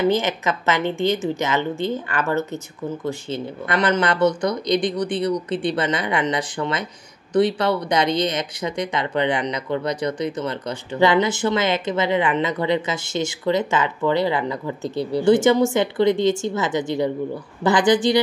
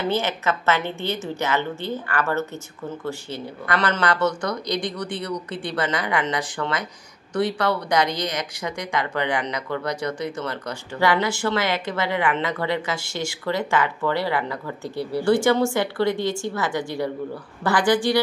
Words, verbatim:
আমি এক কাপ পানি দিয়ে দুইটা আলু দিয়ে আবারও কিছুক্ষণ কষিয়ে নেব। আমার মা বলতো এদিক ওদিকে উকি দিবা না রান্নার সময়, দুই পাও দাঁড়িয়ে একসাথে তারপরে রান্না করবা যতই তোমার কষ্ট। রান্নার সময় একেবারে রান্নাঘরের কাজ শেষ করে তারপরে রান্নাঘর থেকে বের দুই চামচ অ্যাড করে দিয়েছি ভাজা জিরার গুঁড়ো। ভাজা জিরা